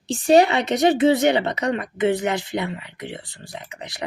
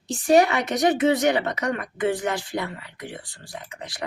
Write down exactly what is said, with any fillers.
ise arkadaşlar gözlere bakalım. Bak gözler falan var, görüyorsunuz arkadaşlar.